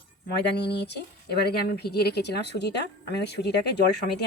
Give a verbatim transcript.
ময়দা নিয়ে নিয়েছি। এবারে যে আমি ভিজিয়ে রেখেছিলাম সুজিটা, আমি ওই সুজিটাকে জল সমেত